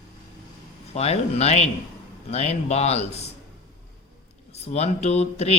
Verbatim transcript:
five, nine. nine balls. one, two, three.